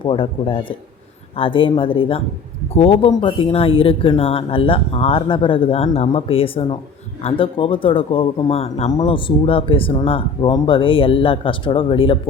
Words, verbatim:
போடக்கூடாது. அதே மாதிரி தான் கோபம் பார்த்திங்கன்னா இருக்குன்னா நல்லா ஆறின பிறகு தான் நம்ம பேசணும். அந்த கோபத்தோட கோபமாக நம்மளும் சூடாக பேசணுன்னா ரொம்பவே எல்லா கஷ்டம் வெளியில் போ